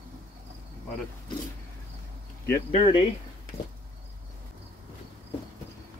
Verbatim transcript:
Let it get dirty.